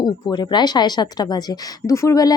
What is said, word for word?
উপরে প্রায় সাড়ে সাতটা বাজে। দুপুরবেলা